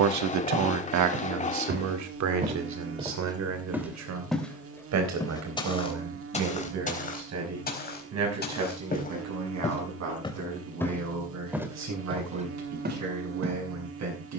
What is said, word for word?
force of the torrent acting on the submerged branches and the slender end of the trunk bent it like a bow and made it very unsteady. And after testing it by going out about a third of the way over, it seemed likely to be carried away when bent